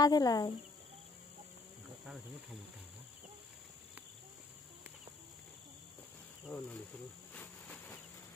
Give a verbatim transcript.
thế này